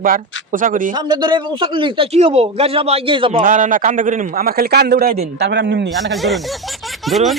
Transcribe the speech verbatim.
বার উসা করি সামনে ধরে উসা করলি তা কি হবো গাড়ি যাবো এগিয়ে যাবো না না না কান্দা করে নিম আমার খালি কান্দে উড়াই দিন তারপর আমি নিমনি আনা খালি ধরুন ধরুন